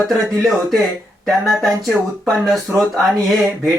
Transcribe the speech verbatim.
पत्र दिले होते त्यांना त्यांचे उत्पन्न स्रोत आणि हे भेट